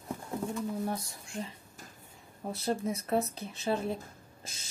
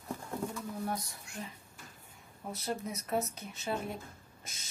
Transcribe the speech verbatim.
Время у нас уже волшебные сказки Шарли